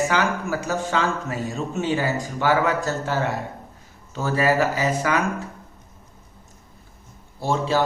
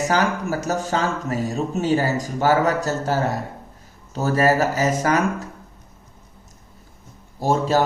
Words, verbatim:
शांत मतलब शांत नहीं, रुक नहीं रहा है, बार बार चलता रहा है, तो हो जाएगा अशांत। और क्या